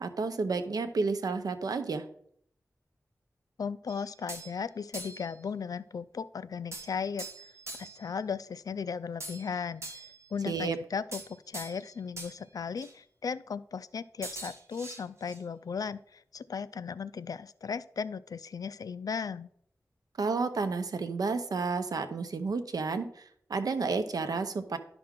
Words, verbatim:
Atau sebaiknya pilih salah satu aja? Kompos padat bisa digabung dengan pupuk organik cair, asal dosisnya tidak berlebihan. Gunakan Sip. juga pupuk cair seminggu sekali dan komposnya tiap satu sampai dua bulan, supaya tanaman tidak stres dan nutrisinya seimbang. Kalau tanah sering basah saat musim hujan, ada nggak ya cara supaya